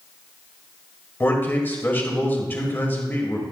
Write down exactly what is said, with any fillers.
Corn cakes, vegetables, and two kinds of meat were